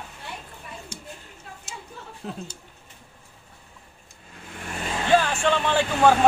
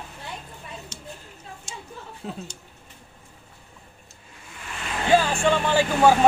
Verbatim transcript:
Ya, assalamualaikum warahmatullahi wabarakatuh.